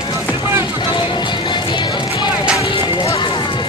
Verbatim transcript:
(no speech)